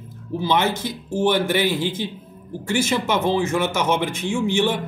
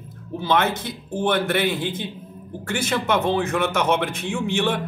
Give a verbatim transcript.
o Mike, o André Henrique, o Christian Pavon, o Jonathan Robert e o Mila